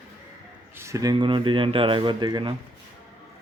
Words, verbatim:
সিলিংগুলোর ডিজাইনটা আরেকবার দেখে নাও।